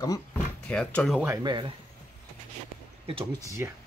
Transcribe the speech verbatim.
咁其實最好係咩咧？啲種子啊，